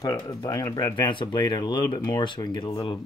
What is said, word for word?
put. A, I'm going to advance the blade out a little bit more so we can get a little